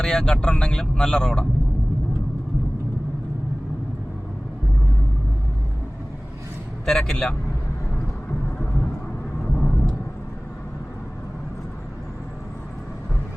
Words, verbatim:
ചെറിയ ഗട്ടർ ഉണ്ടെങ്കിലും നല്ല റോഡാണ്. തിരക്കില്ല.